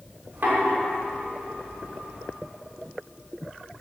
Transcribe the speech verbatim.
(no speech)